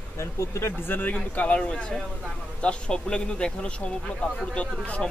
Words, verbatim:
দেন প্রত্যেকটা ডিজাইনের কিন্তু কালার রয়েছে, তার সবগুলো কিন্তু দেখানো সম্ভব না, তারপর যতটুকু